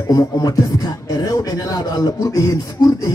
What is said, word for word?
omo omo teska e rewɓe nelaɗo Allah ɓurɓe hen ɓurɓe